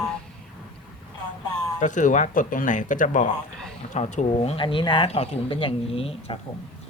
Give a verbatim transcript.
ก็คือว่ากดตรงไหนก็จะบอกถอดถุงอันนี้นะถอดถุงเป็นอย่างนี้ครับผม